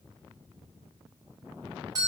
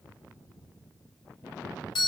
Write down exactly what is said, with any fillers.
(no speech)